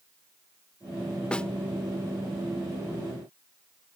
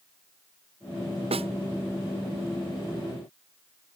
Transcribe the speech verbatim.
(no speech)